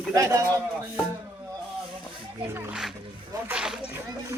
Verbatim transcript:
Kita